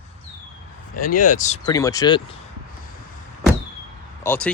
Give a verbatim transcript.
And yeah, it's pretty much it. I'll take